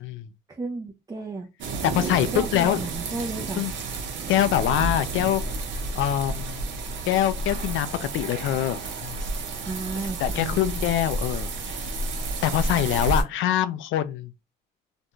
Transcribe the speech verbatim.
อืมครึ่งแก้วแต่พอใส่ปุ๊บแล้วได้เลยจ้ะแก้วแบบว่าแก้วเออแก้วแก้วกินน้ำปกติเลยเธออ่าแต่แค่ครึ่งแก้วเออแต่พอใส่แล้วอะห้ามคน